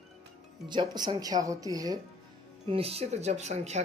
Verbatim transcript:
जप संख्या होती है, निश्चित जप संख्या